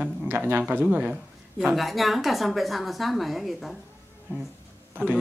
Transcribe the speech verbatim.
Nggak nyangka juga ya? Ya nggak nyangka sampai sana-sana ya kita. Hmm.